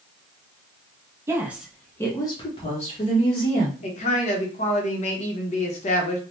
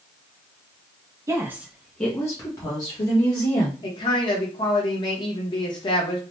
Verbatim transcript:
Yes, it was proposed for the museum. A kind of equality may even be established